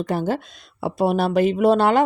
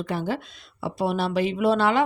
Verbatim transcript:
இருக்காங்க. அப்போ நம்ம இவ்வளோ நாளாக